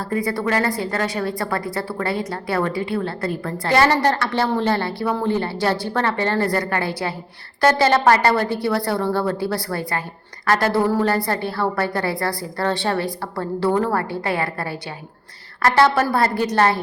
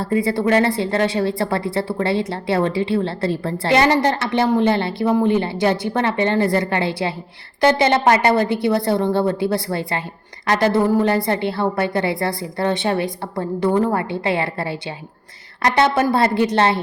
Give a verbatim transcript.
भाकरीचा तुकडा नसेल तर अशा वेळी चपातीचा तुकडा घेतला त्यावरती ठेवला तरी पण चालेल। त्यानंतर आपल्या मुलाला किंवा मुलीला ज्याची पण आपल्याला नजर काढायची आहे तर त्याला पाटावरती किंवा चौरंगावरती बसवायचं आहे। आता दोन मुलांसाठी हा उपाय करायचा असेल तर अशा वेळेस आपण दोन वाटे तयार करायचे आहे। आता आपण भात घेतला आहे